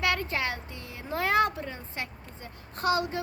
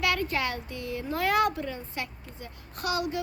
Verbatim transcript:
Geldi noyabrın səkkizi xalqı